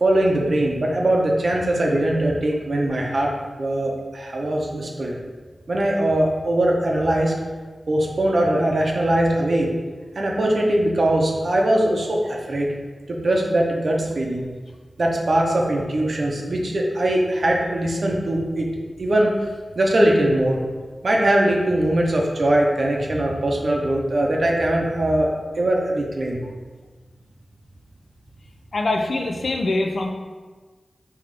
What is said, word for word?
following the brain, but about the chances I didn't uh, take when my heart uh, was whispered. When I uh, overanalyzed, postponed, or rationalized away an opportunity because I was so afraid to trust that gut's feeling, that sparks of intuitions which I had to listen to it even just a little more, might have led to moments of joy, connection, or personal growth uh, that I can uh, ever reclaim. And I feel the same way from